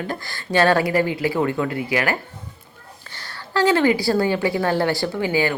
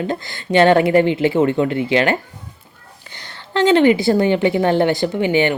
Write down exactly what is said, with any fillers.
ഞാൻ ഇറങ്ങിയത് വീട്ടിലേക്ക് ഓടിക്കൊണ്ടിരിക്കുകയാണ്. അങ്ങനെ വീട്ടിൽ ചെന്ന് കഴിഞ്ഞപ്പോഴേക്കും നല്ല വിശപ്പ്, പിന്നെ ഞാൻ